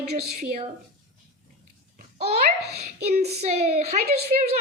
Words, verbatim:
hydrosphere. Or in uh, hydrospheres